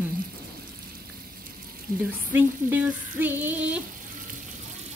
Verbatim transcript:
ดูสิดูสิ